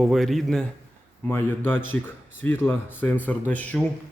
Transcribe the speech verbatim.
Нове рідне, має датчик світла, сенсор дощу.